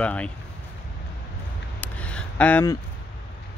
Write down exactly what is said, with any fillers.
Bye. Um,